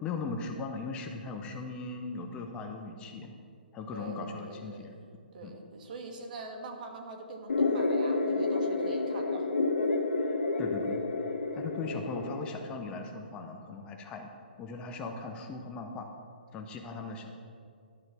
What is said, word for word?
没有那么直观了，因为视频它有声音、有对话、有语气，还有各种搞笑的情节。对，所以现在漫画漫画就变成动漫了呀，因为都是可以看的。对对对，但是对于小朋友发挥想象力来说的话呢，可能还差一点。我觉得还是要看书和漫画，这样激发他们的想象。